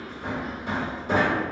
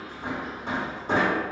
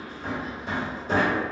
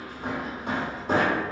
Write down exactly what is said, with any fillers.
(no speech)